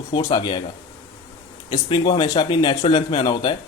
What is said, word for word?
Force आगे आएगा। Spring को हमेशा अपनी नेचुरल लेंथ में आना होता है,